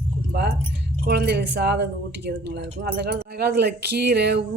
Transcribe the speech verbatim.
கும்பா குழந்தைகளுக்கு சாதம் ஊட்டிக்கிறதுக்கு நல்லா இருக்கும். அந்த காலத்து அந்த காலத்தில் கீரை